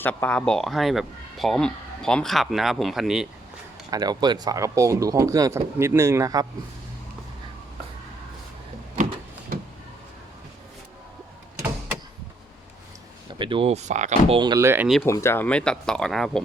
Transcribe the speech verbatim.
สปาเบาะให้แบบพร้อมพร้อมขับนะครับผมคันนี้อ่ะเดี๋ยวเปิดฝากระโปรงดูห้องเครื่องสักนิดนึงนะครับเดี๋ยวไปดูฝากระโปรงกันเลยอันนี้ผมจะไม่ตัดต่อนะครับผม